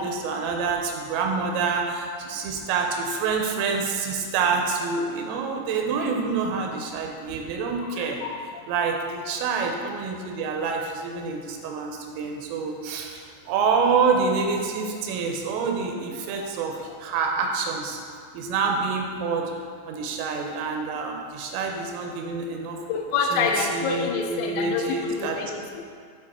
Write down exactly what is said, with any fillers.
this to another, to grandmother, to sister, to friend, friend, sister, to, you know, they don't even know how the child behave. They don't care. Like the child coming into their life is even a disturbance to them. So all the negative things, all the effects of her actions is now being poured on the child, and uh, the child is not given enough One child that's growing opportunity, a set that doesn't privilege, know that anything.